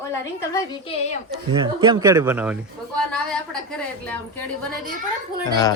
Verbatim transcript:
ઓલા રિંકલ ભાઈ ભી કે એમ કેમ કેડી બનાવવાની ભગવાન આવે આપડા ઘરે એટલે આમ કેડી બનાવી દેવી પડે ફૂલડી